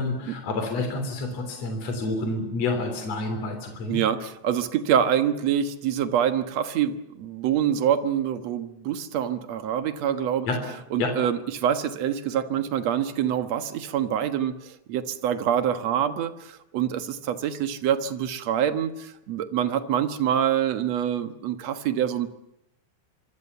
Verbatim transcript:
Aber vielleicht kannst du's ja trotzdem versuchen, mir als Laien beizubringen. Ja, also es gibt ja eigentlich diese beiden Kaffeebohnensorten, Robusta und Arabica, glaube ich. Ja, Und, ja. ähm, ich weiß jetzt ehrlich gesagt manchmal gar nicht genau, was ich von beidem jetzt da grade habe. Und es ist tatsächlich schwer zu beschreiben. B Man hat manchmal 'ne 'n Kaffee, der so 'n